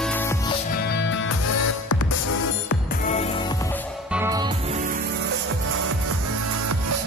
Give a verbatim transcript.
(no speech)